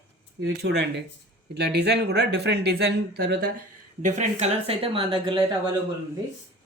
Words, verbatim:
ఇది చూడండి, ఇట్లా డిజైన్ కూడా డిఫరెంట్ డిజైన్, తర్వాత డిఫరెంట్ కలర్స్ అయితే మా దగ్గరలో అయితే అవైలబుల్ ఉంది.